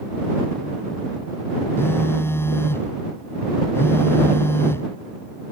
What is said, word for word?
(no speech)